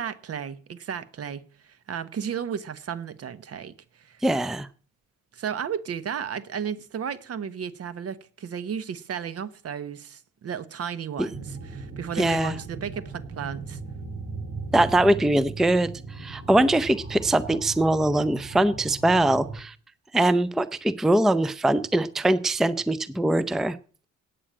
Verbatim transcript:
Exactly, exactly. Because um, you'll always have some that don't take. Yeah. So I would do that. I, and it's the right time of year to have a look, because they're usually selling off those little tiny ones before they yeah. go on to the bigger plants. That, that would be really good. I wonder if we could put something small along the front as well. Um, what could we grow along the front in a twenty centimetre border?